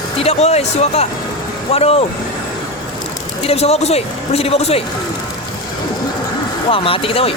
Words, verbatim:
Tidak woi, si Waka. Waduh. Tidak bisa fokus woi. Polisi di fokus woi. Wah, mati kita woi.